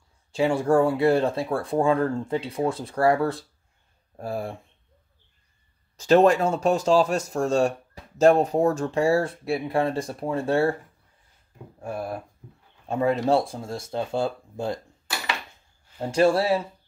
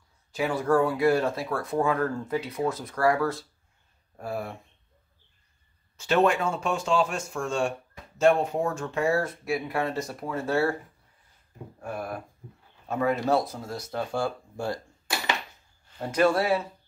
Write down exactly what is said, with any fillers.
Channel's growing good. I think we're at four hundred fifty-four subscribers. Uh, still waiting on the post office for the Devil Forge repairs. Getting kind of disappointed there. Uh, I'm ready to melt some of this stuff up, but until then,